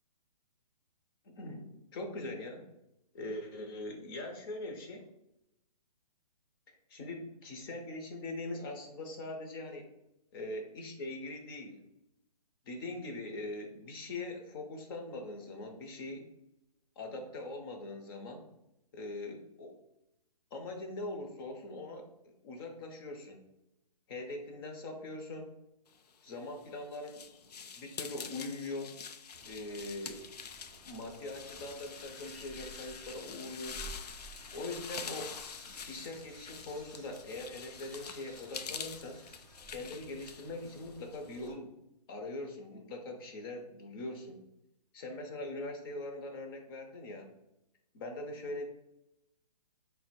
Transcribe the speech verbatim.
Çok güzel ya. Ee, ya şöyle bir şey. Şimdi kişisel gelişim dediğimiz aslında sadece hani e, işle ilgili değil. Dediğin gibi e, bir şeye fokuslanmadığın zaman, bir şey adapte olmadığın zaman e, o- amacın ne olursa olsun ona uzaklaşıyorsun. Hedefinden sapıyorsun. Zaman planların bir türlü uymuyor. E, maddi açıdan da bir takım şeyler sonuçlara uğruyor. O yüzden o kişisel gelişim konusunda eğer hedeflediğin şeye odaklanırsan kendini geliştirmek için mutlaka bir yol arıyorsun. Mutlaka bir şeyler buluyorsun. Sen mesela üniversite yıllarından örnek verdin ya. Bende de şöyle